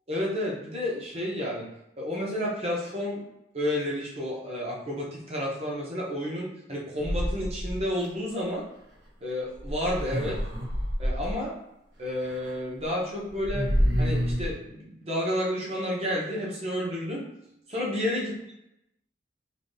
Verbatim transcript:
Evet, evet. Bir de şey yani, e, o mesela platform öğeleri, işte o, eee, akrobatik taraflar mesela oyunun hani kombatın içinde olduğu zaman, eee, vardı evet. Eee, ama, eee, daha çok böyle hani işte dalga dalga düşmanlar geldi, hepsini öldürdün. Sonra bir yere git